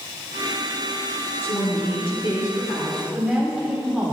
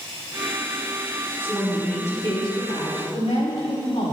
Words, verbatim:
So when the today's were out, the men came home.